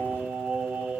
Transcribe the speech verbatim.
(no speech)